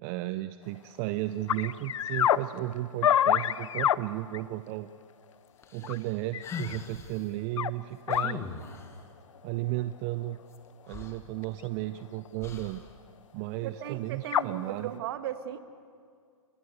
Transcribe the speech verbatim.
É, a gente tem que sair, às vezes nem tem que ser faz, ouvir um podcast do próprio livro, ou botar um, um P D F que o G P T lê e ficar alimentando, alimentando nossa mente enquanto andando. Mas você tem, também você tem algum outro hobby assim?